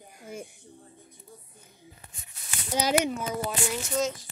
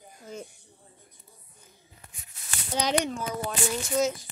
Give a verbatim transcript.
Wait. I added more water into it.